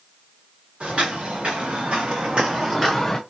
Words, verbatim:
(no speech)